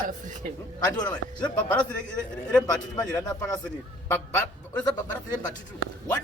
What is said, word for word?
Andona manje. Zvino bhabarasi rembatiti manje rana pakasini. Bhabarasi rembatiti.